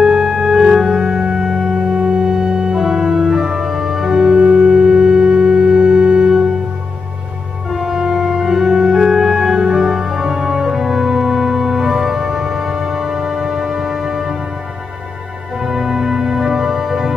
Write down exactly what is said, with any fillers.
(no speech)